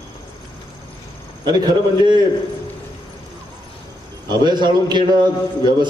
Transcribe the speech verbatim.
आणि खरं म्हणजे अभय साळुंखेनं व्यवस्थित